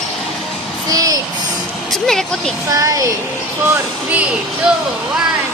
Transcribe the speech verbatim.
six, five, four, three, two, one.